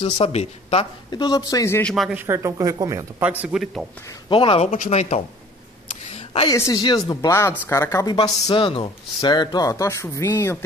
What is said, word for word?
precisa saber, tá? E duas opções de máquina de cartão que eu recomendo, PagSeguro e Tom. Vamos lá, vamos continuar então. Aí esses dias nublados, cara, acabam embaçando, certo? Ó, tá uma chuvinha,